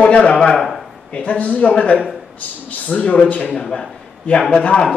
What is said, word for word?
脱掉怎么办呢？哎，它就是用那个石油的钱怎么办？养了它很多。